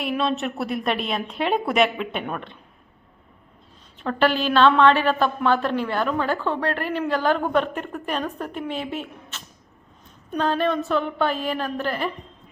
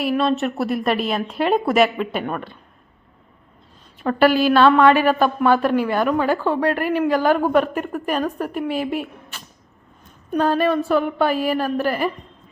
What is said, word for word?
ಇನ್ನೊಂಚೂರು ಕುದಿಲ್ ತಡಿ ಅಂಥೇಳಿ ಕುದಿಯಾಕೆ ಬಿಟ್ಟೆ ನೋಡ್ರಿ. ಒಟ್ಟಲ್ಲಿ ನಾ ಮಾಡಿರೋ ತಪ್ಪು ಮಾತ್ರ ನೀವು ಯಾರೂ ಮಾಡೋಕ್ಕೆ ಹೋಗಬೇಡ್ರಿ. ನಿಮ್ಗೆಲ್ಲರಿಗೂ ಬರ್ತಿರ್ತೈತಿ ಅನಿಸ್ತೈತಿ ಮೇ ಬಿ. ನಾನೇ ಒಂದು ಸ್ವಲ್ಪ ಏನಂದರೆ